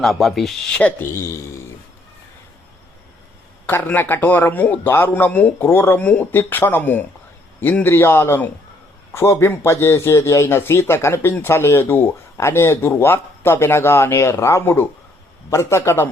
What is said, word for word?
భవిష్యతి. కర్ణ కఠోరము, దారుణము, క్రూరము, తీక్షణము, ఇంద్రియాలను క్షోభింపజేసేది అయిన సీత కనిపించలేదు అనే దుర్వార్త వినగానే రాముడు బ్రతకడం